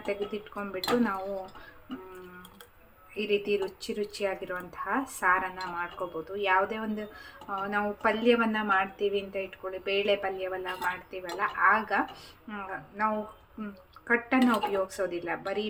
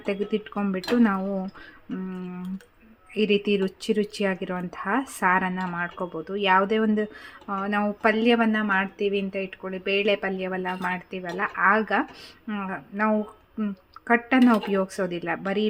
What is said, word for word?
ತೆಗೆದಿಟ್ಕೊಂಡ್ಬಿಟ್ಟು ನಾವು ಈ ರೀತಿ ರುಚಿ ರುಚಿಯಾಗಿರುವಂತಹ ಸಾರನ್ನು ಮಾಡ್ಕೋಬೋದು. ಯಾವುದೇ ಒಂದು ನಾವು ಪಲ್ಯವನ್ನು ಮಾಡ್ತೀವಿ ಅಂತ ಇಟ್ಕೊಳ್ಳಿ, ಬೇಳೆ ಪಲ್ಯವೆಲ್ಲ ಮಾಡ್ತೀವಲ್ಲ, ಆಗ ನಾವು ಕಟ್ಟನ್ನು ಉಪಯೋಗಿಸೋದಿಲ್ಲ, ಬರೀ